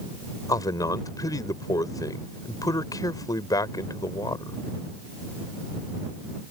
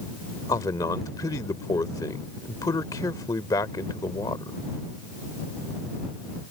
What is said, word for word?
Avenant pitied the poor thing and put her carefully back into the water.